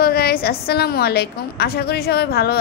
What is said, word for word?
guys আসসালামু আলাইকুম, আশা করি সবাই ভালো